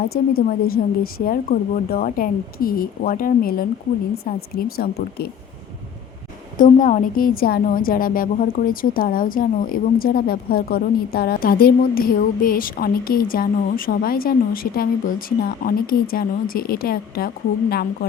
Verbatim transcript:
আজ আমি তোমাদের সঙ্গে শেয়ার করব ডট অ্যান্ড কি ওয়াটারমেলন কুলিং সানস্ক্রিন সম্পর্কে। তোমরা অনেকেই জানো, যারা ব্যবহার করেছো তারাও জানো, এবং যারা ব্যবহার করোনি তারা তাদের মধ্যেও বেশ অনেকেই জানো, সবাই জানো সেটা আমি বলছি না, অনেকেই জানো যে এটা একটা খুব নামকরা